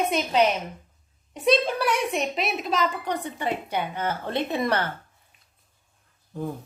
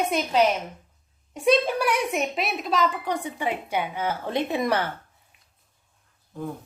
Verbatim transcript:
Isipin. Isipin mo na isipin. Hindi ka makapag-concentrate yan. Ah, ulitin mo. Hmm.